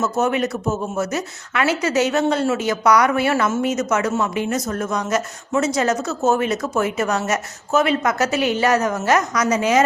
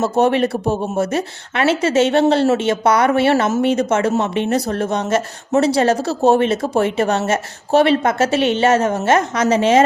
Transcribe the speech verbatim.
நம்ம கோவிலுக்கு போகும்போது அனைத்து தெய்வங்களினுடைய பார்வையும் நம் மீது படும் அப்படின்னு சொல்லுவாங்க. முடிஞ்ச அளவுக்கு கோவிலுக்கு போயிட்டு வாங்க. கோவில் பக்கத்தில் இல்லாதவங்க அந்த நேர